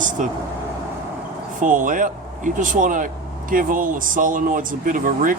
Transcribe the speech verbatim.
to fall out. You just want to give all the solenoids a bit of a rig.